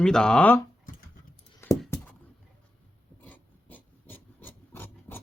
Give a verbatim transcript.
입니다.